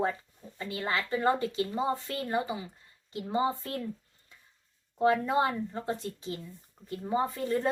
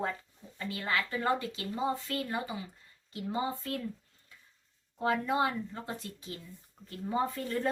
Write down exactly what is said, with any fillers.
ปวดอันนี้หลานเป็นเราไปกินมอร์ฟีนเราต้องกินมอร์ฟีนก่อนนอนเราก็สิกินกินมอร์ฟีนหรือ